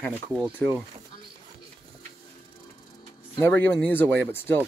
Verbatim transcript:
kind of cool too. Never giving these away, but still